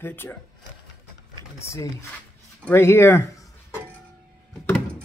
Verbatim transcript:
picture. You can see right here.